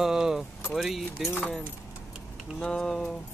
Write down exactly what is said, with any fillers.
Oh, what are you doing? No.